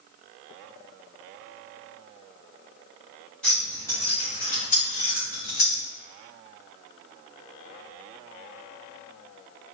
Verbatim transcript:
(no speech)